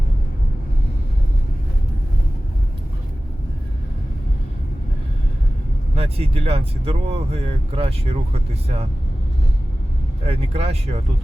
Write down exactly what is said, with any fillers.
На цій ділянці дороги краще рухатися, не краще, а тут